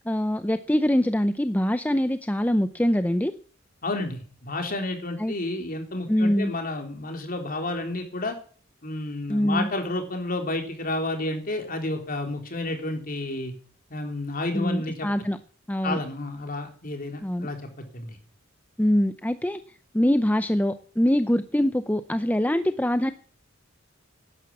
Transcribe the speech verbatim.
ఆహ్, వ్యక్తీకరించడానికి భాష అనేది చాలా ముఖ్యం గదండీ! అవునండి. భాష అయి అనేటువంటిది ఎంత ముఖ్యమంటే, హ్మ్. మన మనసులో భావాలన్నీ కూడా హ్మ్, హ్మ్. మాటల రూపంలో బయటికి రావాలి అంటే, అది ఒక ముఖ్యమైనటువంటి ఆహ్, ఆయుధం హ్మ్. అని చెప్పొచ్చు. సాధనం. అవును. సాధనం. ఆ! అలా ఏదైనా అవును. అలా చెప్పొచ్చండి. హ్మ్. అయితే మీ భాషలో మీ గుర్తింపుకు అసలెలాంటి ప్రాధాన్యత